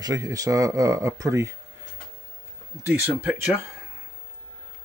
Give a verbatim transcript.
Actually, it's a, a, a pretty decent picture.